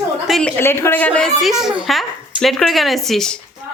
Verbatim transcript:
তুই লেট করে কেন এসেছিস? হ্যাঁ, লেট করে কেন এসেছিস?